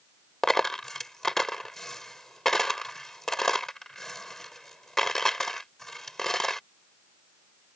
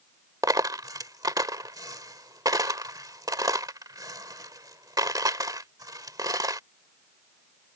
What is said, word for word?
(no speech)